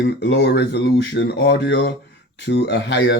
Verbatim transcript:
lower resolution audio to a higher